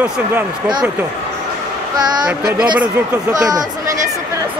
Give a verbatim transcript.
osam dvanaest, koliko je to? Pa... Je to dobar rezultat za tebe? Pa, za mene je super rezultat.